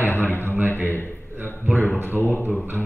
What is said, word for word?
やはり考えてボレロを使おうと考